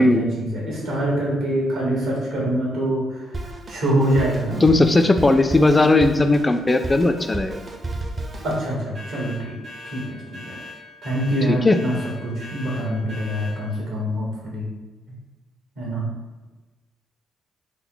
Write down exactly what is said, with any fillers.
ये चीज़ है, स्टार करके खाली सर्च करूँगा तो शो हो जाएगा ना? तुम सबसे अच्छा पॉलिसी बाजार और इन सब में कंपेयर कर लो, अच्छा रहेगा। अच्छा अच्छा, चलो ठीक ठीक है ठीक है। थैंक यू यार, ठीक है। इतना सब कुछ बताने के लिए यार, कम से कम होपफुली, है ना?